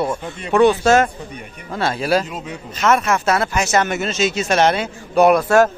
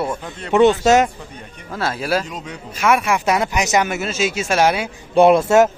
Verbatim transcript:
Prosta mana akalar har haftani payshanba kuni shay kelsalaring, xohlasa